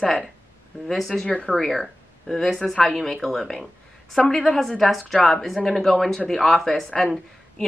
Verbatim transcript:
said, this is your career. This is how you make a living. Somebody that has a desk job isn't going to go into the office and, you